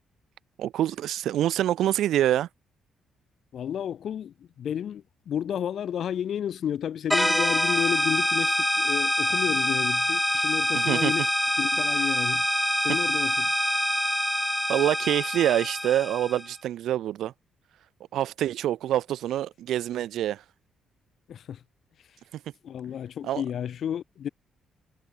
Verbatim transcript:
Okul, Umut senin okul nasıl gidiyor ya? Vallahi okul benim burada havalar daha yeni yeni ısınıyor. Tabii senin gibi her gün böyle güllük güneşlik e, okumuyoruz ne yazık ki. Kışın ortasından yeni çıktık gibi falan yani. Senin orada nasıl? Vallahi keyifli ya işte. Havalar cidden güzel burada. Hafta içi okul, hafta sonu gezmece. Vallahi çok iyi Ama ya. Şu